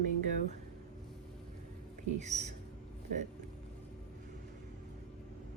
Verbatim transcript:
mango piece fit.